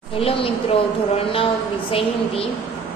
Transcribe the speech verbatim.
hello મિત્રો, ધોરણ નવ વિષય હિન્દી